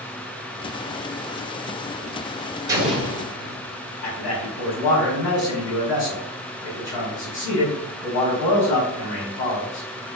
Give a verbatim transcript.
After that, he pours water and medicine into a vessel. If the charm has succeeded, the water boils up and rain follows.